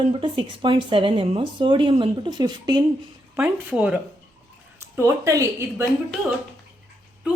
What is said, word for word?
ಬಂದ್ಬಿಟ್ಟು six point seven M, sodium ಬಂದ್ಬಿಟ್ಟು fifteen point four. Totally ಇದು ಬಂದ್ಬಿಟ್ಟು